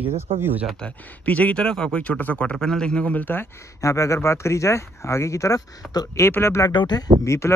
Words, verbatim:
ये इसका व्यू हो जाता है। पीछे की तरफ आपको एक छोटा सा क्वार्टर पैनल देखने को मिलता है। यहाँ पे अगर बात करी जाए आगे की तरफ तो ए पिलर ब्लैक्ड आउट है, बी पिलर